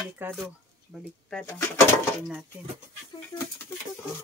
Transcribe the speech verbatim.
Delikado. Baliktad ang pagkain natin. Oh.